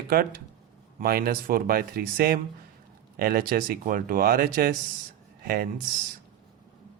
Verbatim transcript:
cut, minus four by three same, L H S equal to R H S, hence